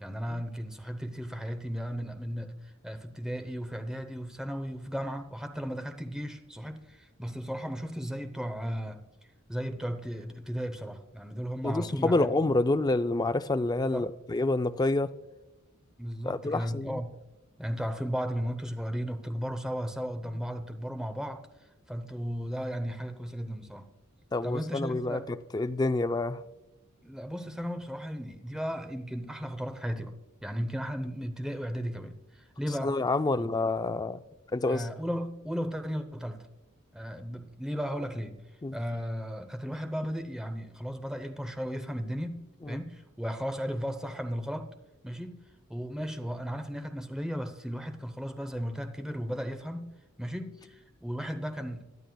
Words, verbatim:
يعني انا يمكن صاحبت كتير في حياتي بقى من من آه، في ابتدائي وفي اعدادي وفي ثانوي وفي جامعه، وحتى لما دخلت الجيش صاحبت. بس بصراحه ما شفتش زي بتوع آه، زي بتوع ابت- ابتدائي بصراحه، يعني دول هم ودول على طول صحاب معايا. العمر، دول المعرفة اللي هي بالظبط. الطيبة النقية. بالظبط فدول كده أحسن انت يعني. اه. يعني انتوا عارفين بعض من وانتوا صغيرين، وبتكبروا سوا سوا قدام بعض، بتكبروا مع بعض. فانتوا ده يعني حاجه كويسه جدا بصراحه. طب طب انت والثانوي شايف؟ بقى كانت إيه الدنيا بقى؟ لا بص، ثانوي بصراحه يعني دي بقى يمكن احلى فترات حياتي بقى، يعني يمكن احلى من ابتدائي واعدادي كمان. كنت ليه ثانوي بقى؟ عام ولا أنت آه، بس؟ اولى اولى وثانيه وثالثه. آه، ب- ليه بقى؟ هقول لك ليه. آه، كانت الواحد بقى بادئ يعني خلاص، بدأ يكبر شويه ويفهم الدنيا، فاهم؟ وخلاص عرف بقى الصح من الغلط، ماشي. وماشي، هو انا عارف ان هي كانت مسؤوليه، بس الواحد كان خلاص بقى زي ما قلت لك كبر وبدأ يفهم، ماشي. والواحد بقى كان